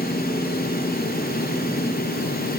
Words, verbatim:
(no speech)